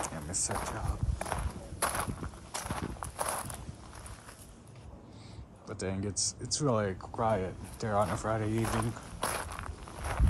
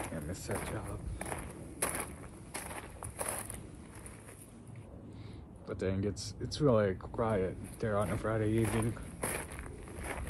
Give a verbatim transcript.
I missed that job. But dang, it's it's really quiet there on a Friday evening.